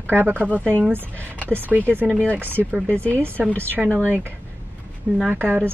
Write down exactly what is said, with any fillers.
grab a couple things. This week is gonna be like super busy, so I'm just trying to like knock out as